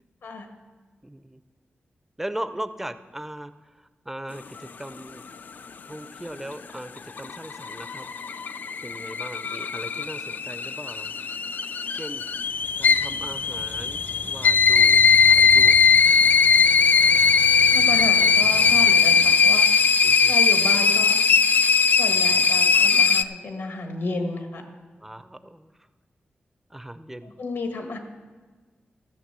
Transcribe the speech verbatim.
ค่ะ อือฮึ แล้วนอก นอกจาก อ่า อ่า กิจกรรมท่องเที่ยวแล้ว อ่า กิจกรรมสร้างสรรค์ล่ะครับ เป็นยังไงบ้าง มีอะไรที่น่าสนใจหรือเปล่า? เช่น การทำอาหาร วาดรูป ถ่ายรูป ทำอาหารก็ชอบเหมือนกันค่ะ เพราะว่าอือฮเวึ ลาอยู่บ้านก็ส่วนใหญ่จะทำอาหารเป็นอาหารเย็นค่ะ ว้าว อาหารเย็น คุณมีทำอา